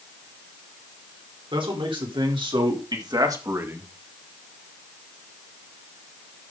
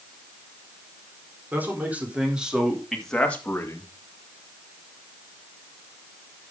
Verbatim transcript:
That's what makes the thing so exasperating.